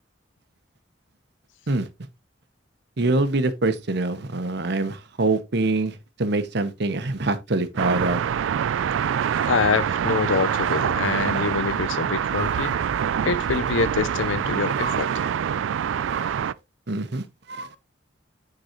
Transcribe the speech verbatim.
Hmm. You'll be the first to know. Uh, I'm hoping to make something I'm actually proud of. I have no doubt you will, and even if it's a bit wonky, it will be a testament to your effort. Hmm.